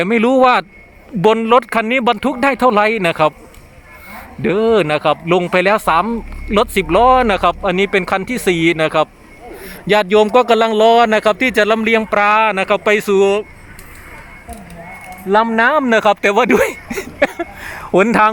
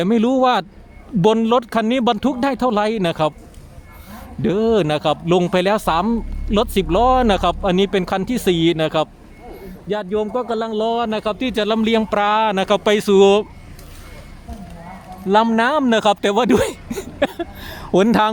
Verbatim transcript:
ไม่รู้ว่าบนรถคันนี้บรรทุกได้เท่าไหร่นะครับเด้อนะครับลงไปแล้วสามรถสิบล้อนะครับอันนี้เป็นคันที่สี่นะครับญาติโยมก็กำลังรอนะครับที่จะลำเลียงปลานะครับไปสู่ลำน้ำนะครับแต่ว่าด้วยหนทาง